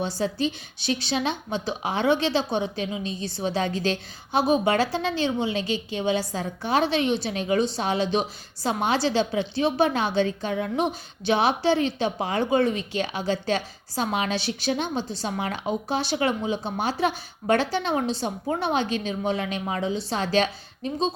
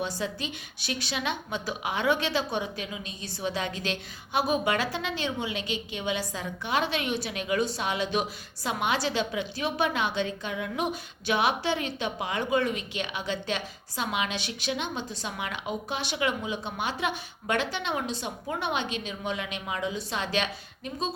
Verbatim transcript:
ವಸತಿ, ಶಿಕ್ಷಣ ಮತ್ತು ಆರೋಗ್ಯದ ಕೊರತೆಯನ್ನು ನೀಗಿಸುವುದಾಗಿದೆ. ಹಾಗೂ ಬಡತನ ನಿರ್ಮೂಲನೆಗೆ ಕೇವಲ ಸರ್ಕಾರದ ಯೋಜನೆಗಳು ಸಾಲದು. ಸಮಾಜದ ಪ್ರತಿಯೊಬ್ಬ ನಾಗರಿಕರನ್ನು ಜವಾಬ್ದಾರಿಯುತ ಪಾಲ್ಗೊಳ್ಳುವಿಕೆ ಅಗತ್ಯ. ಸಮಾನ ಶಿಕ್ಷಣ ಮತ್ತು ಸಮಾನ ಅವಕಾಶಗಳ ಮೂಲಕ ಮಾತ್ರ ಬಡತನವನ್ನು ಸಂಪೂರ್ಣವಾಗಿ ನಿರ್ಮೂಲನೆ ಮಾಡಲು ಸಾಧ್ಯ. ನಿಮಗೂ